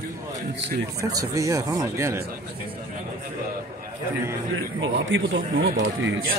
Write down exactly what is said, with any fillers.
Let's see. That's a V F. I don't get it. Um, a lot of people don't know about these.